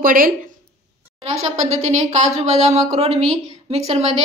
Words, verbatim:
पडेल. तर अशा पद्धतीने काजू बदाम अक्रोड मी मिक्सर मध्ये